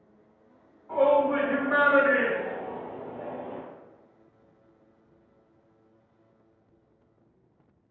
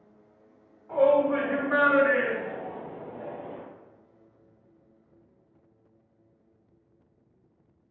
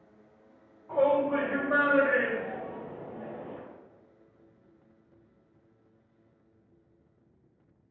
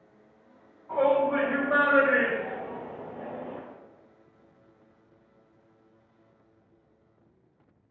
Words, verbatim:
All the humanity.